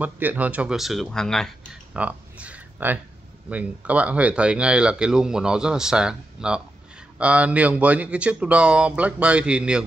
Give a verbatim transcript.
mất tiện hơn trong việc sử dụng hàng ngày. Đó. Đây, mình các bạn có thể thấy ngay là cái lum của nó rất là sáng. Đó. À, niềng với những cái chiếc Tudor Black Bay thì niềng